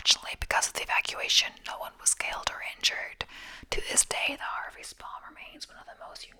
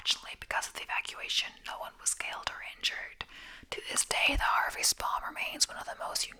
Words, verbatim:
Unfortunately, because of the evacuation, no one was killed or injured. To this day, the Harvey's bomb remains one of the most